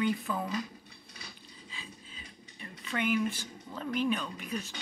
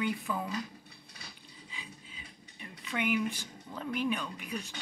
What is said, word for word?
foam and frames, let me know, because